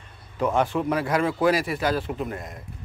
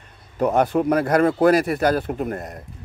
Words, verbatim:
तो अशुभ मैंने घर में कोई नहीं थे इसलिए आज अशुभ तुम नहीं आए।